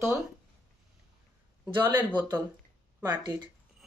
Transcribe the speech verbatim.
বোতল, জলের বোতল মাটির।